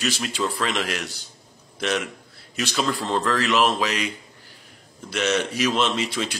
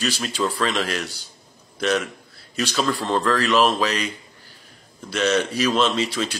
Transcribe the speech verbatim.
introduced me to a friend of his that he was coming from a very long way, that he wanted me to introduce